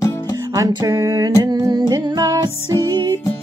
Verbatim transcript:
I'm turning in my sleep.